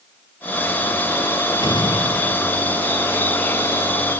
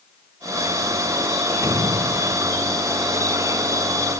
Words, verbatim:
(no speech)